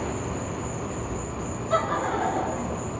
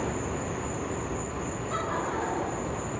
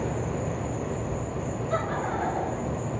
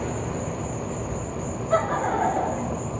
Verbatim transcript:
(no speech)